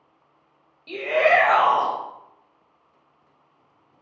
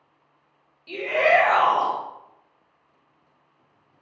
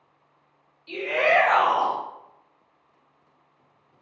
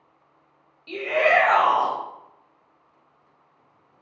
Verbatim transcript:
Yeah!